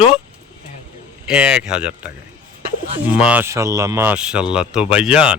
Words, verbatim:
এক হাজার টাকায়। মাশাল্লাহ মাশাল্লাহ। তো ভাইজান